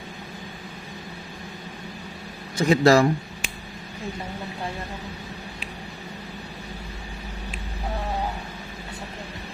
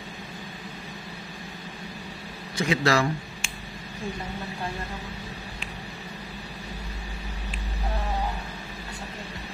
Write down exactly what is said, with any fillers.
Sakit dong. Hilang man kaya naman.